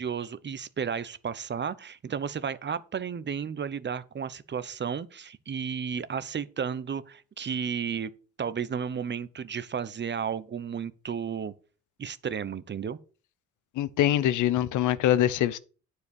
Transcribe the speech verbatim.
e esperar isso passar. Então você vai aprendendo a lidar com a situação e aceitando que talvez não é o momento de fazer algo muito extremo, entendeu? Entendo, de não tomar aquela decep-